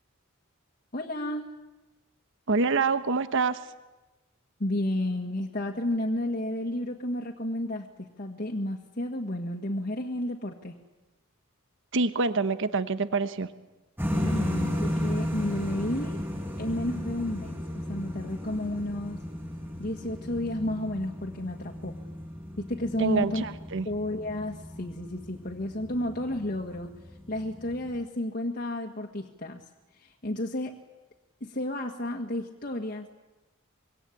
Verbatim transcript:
Hola, Hola Lau, ¿cómo estás? bien, estaba terminando de leer el libro que me recomendaste, está demasiado bueno, de mujeres en el deporte. Sí, cuéntame qué tal, qué te pareció. Fíjate que me lo leí en menos de un mes, o sea, me tardé como unos dieciocho días más o menos porque me atrapó. Viste que son Te un montón de enganchaste. historias, sí, sí, sí, sí, porque son como todos los logros, las historias de cincuenta deportistas. Entonces, se basa de historias